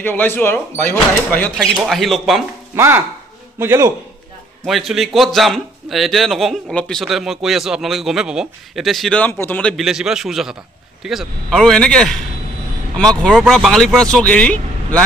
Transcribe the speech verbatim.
ওলাইছোঁ আৰু বাহিৰত আহি বাহিৰত থাকিব আহি লগ পাম মা মই গেলোঁ মই একচুৱেলি ক'ত যাম এতিয়া নকওঁ অলপ পিছতে মই কৈ আছোঁ আপোনালোকে গমেই পাব এতিয়া চিধা যাম প্ৰথমতে বিলেচিপাৰা সূৰ্যখাতা ঠিক আছে আৰু এনেকৈ আমাৰ ঘৰৰ পৰা বাঙালীৰ পৰা চক এৰি